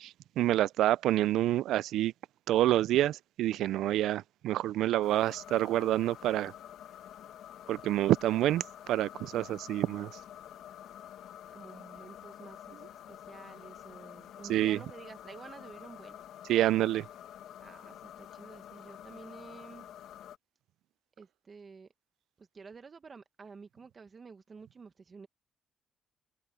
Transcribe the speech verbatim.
Me la estaba poniendo así todos los días y dije, no, ya, mejor me la voy a estar guardando para, porque me gustan buen, para cosas así más. Como eventos más especiales o Sí, cumpleaños que digas, traigo ganas de vivir un buen. sí, ándale. Ah, sí, está chido. Sí, yo también, eh, este, pues quiero hacer eso, pero a a mí como que a veces me gustan mucho y me obsesionan